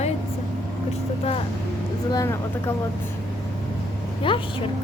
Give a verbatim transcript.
Красота зелена, отака от ящерка.